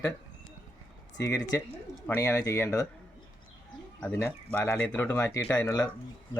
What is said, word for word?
സ്വീകരിച്ച് പണിയാണ് ചെയ്യേണ്ടത്. അതിന് ബാലാലയത്തിലോട്ട് മാറ്റിയിട്ട് അതിനുള്ള